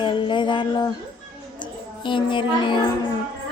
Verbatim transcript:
వెళ్ళే దారిలో ఏం జరిగినాయో